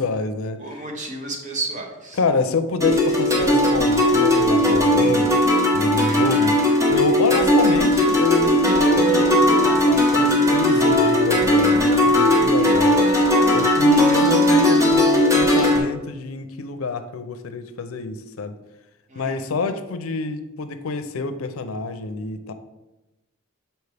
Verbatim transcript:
Pessoais, né? Por motivos pessoais. Cara, se eu pudesse passar as férias com alguém em um jogo, eu honestamente eu de em que lugar que eu gostaria de fazer isso, sabe? Mas só, tipo, de poder conhecer o personagem ali e tal.